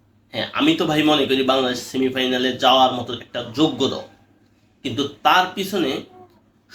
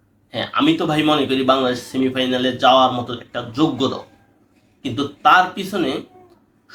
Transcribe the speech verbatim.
হ্যাঁ, আমি তো ভাই মনে করি বাংলাদেশ সেমিফাইনালে যাওয়ার মতো একটা যোগ্য দল, কিন্তু তার পিছনে